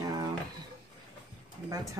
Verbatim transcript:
Ciao. Baciao.